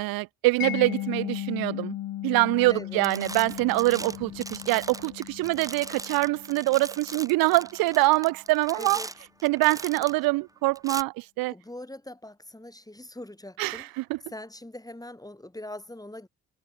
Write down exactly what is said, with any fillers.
Eee, evine bile gitmeyi düşünüyordum. Planlıyorduk Evet. yani. "Ben seni alırım okul çıkış" yani okul çıkışı mı dedi, kaçar mısın dedi, orasını şimdi günaha şey de almak istemem ama Evet. hani "Ben seni alırım, korkma." işte Bu bu arada bak sana şeyi soracaktım. Sen şimdi hemen o birazdan ona